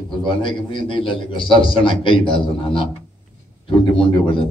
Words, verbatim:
Because one I can bring the Sarsana Kai doesn't have Chundi Mundi.